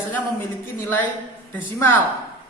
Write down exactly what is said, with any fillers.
biasanya memiliki nilai desimal.